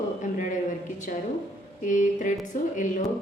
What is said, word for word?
Embroidery work ఇచ్చారు. ఈ threads yellow